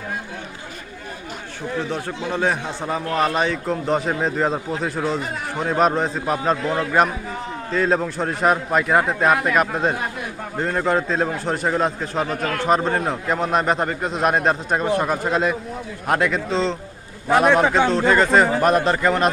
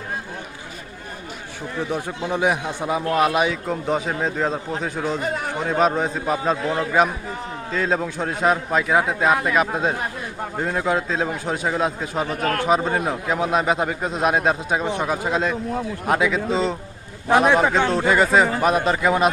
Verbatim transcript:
সুপ্রিয় দর্শক মণ্ডলী, আসসালামু আলাইকুম। দশই মে দুই হাজার পঁচিশ রোজ শনিবার রয়েছে পাবনার বনগ্রাম তেল এবং সরিষার পাইকারি হাটেতে। হাট থেকে আপনাদের বিভিন্ন করে তেল এবং সরিষাগুলো আজকে সর্বোচ্চ এবং সর্বনিম্ন কেমন দামে ব্যথা বিক্রি হচ্ছে জানিয়ে দেওয়ার চেষ্টা করবো। সকাল সকালে হাটে কিন্তু মালামাল কিন্তু উঠে গেছে, বাজার দর কেমন আছে